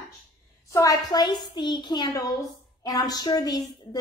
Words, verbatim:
So I placed the candles, and I'm sure these the